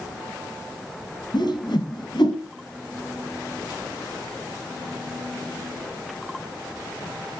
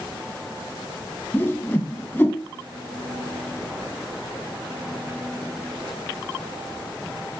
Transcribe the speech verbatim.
(no speech)